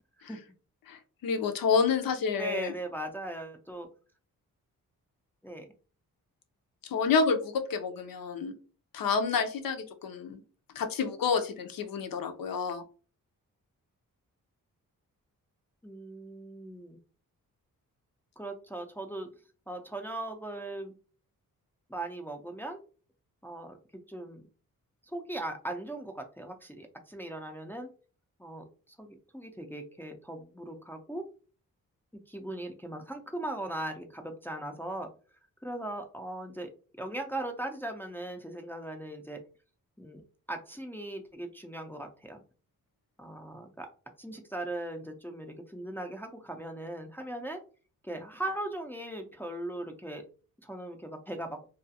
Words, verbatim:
그리고 저는 사실 네네. 맞아요. 또 네. 저녁을 무겁게 먹으면 다음날 시작이 쪼끔 같이 무거워지는 기분이더라고요. 음. 그렇죠. 저도 어 저녁을 많이 먹으면 어 이렇게 좀 속이 아 안 좋은 것 같아요 확실히. 아침에 일어나면은 어 속이 속이 되게 이렇게 더부룩하고 이 기분이 이렇게 막 상큼하거나 이렇게 가볍지 않아서 그래서 어 인제 영양가로 따지자면은 제 생각에는 이제 음 아침이 되게 중요한 것 같아요. 어 그러니까 아침 식사를 인제 좀 이렇게 든든하게 하고 가면은 하면은 이렇게 하루 종일 별로 이렇게 저는 이렇게 막 배가 막